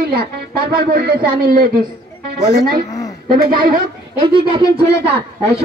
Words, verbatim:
তারপর বললেছে আমি লেডিস বলে নাই। তবে যাই হোক, এই যে দেখেন ছেলেটা